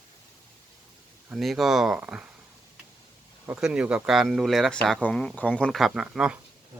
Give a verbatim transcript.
อันนี้ก็ก็ขึ้นอยู่กับการดูแลรักษาของของคนขับนะเนาะ